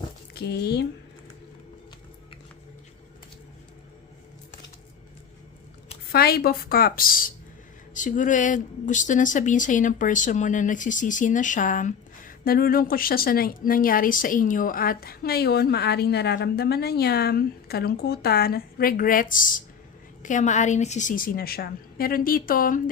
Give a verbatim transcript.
Okay. Five of Cups. Siguro eh, gusto na sabihin sa'yo ng person mo na nagsisisi na siya. Nalulungkot siya sa nangyari sa inyo at ngayon maaring nararamdaman na niya kalungkutan, regrets, kaya maaring nagsisisi na siya. Meron dito,